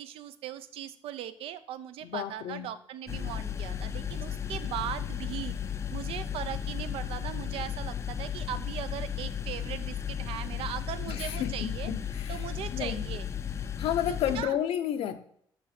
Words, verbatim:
Issues थे उस चीज़ को लेके और मुझे पता बाप था रे! डॉक्टर ने भी वार्न किया था। लेकिन उसके बाद भी मुझे फ़र्क ही नहीं पड़ता था। मुझे ऐसा लगता था कि अभी अगर एक फ़ेवरेट बिस्किट है मेरा, अगर मुझे वो चाहिए, तो मुझे नहीं। चाहिए। हाँ, मतलब है ना? कंट्रोल ही नहीं रह